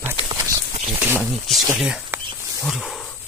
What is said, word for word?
Baik guys, dia cuma ngikis kali ya. Waduh.